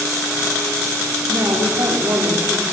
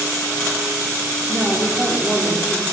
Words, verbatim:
No, we can't warn you.